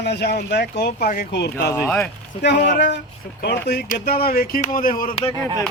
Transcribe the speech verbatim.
ਨਸ਼ਾ ਹੁੰਦਾ ਹੈ ਕੋਹ ਪਾ ਕੇ ਖੋਰਤਾ ਸੀ ਤੇ ਹੋਰ ਹੁਣ ਤੁਸੀਂ ਕਿੱਦਾਂ ਦਾ ਵੇਖੀ ਪਾਉਂਦੇ ਹੋਰ ਅੱਧੇ ਘੰਟੇ